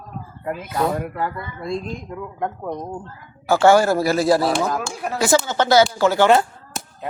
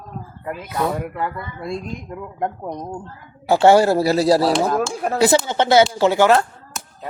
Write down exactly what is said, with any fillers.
Kani kahoy ra ako kaligi pero dagko ang. Ah, kahoy ra magaligyan nimo. Isa man nagpandayan ko ikaw ra?